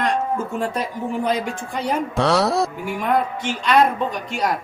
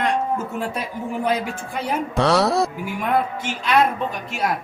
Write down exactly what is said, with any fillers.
Dukuna teh embungan aya becukayan. Minimal Q R boga Q R.